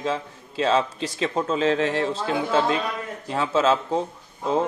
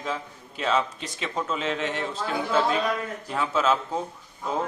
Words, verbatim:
कि आप किसके फ़ोटो ले रहे हैं उसके मुताबिक यहाँ पर आपको